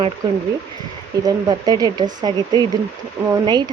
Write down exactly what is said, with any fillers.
ಮಾಡ್ಕೊಂಡ್ವಿ. ಇದೊಂದು birthday dress ಆಗಿತ್ತು. ಇದನ್ನ ನೈಟ್